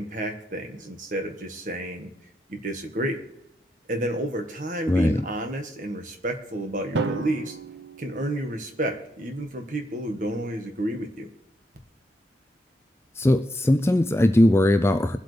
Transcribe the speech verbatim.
impact things instead of just saying you disagree. And then over time, right. being honest and respectful about your beliefs can earn you respect, even from people who don't always agree with you. So sometimes I do worry about her,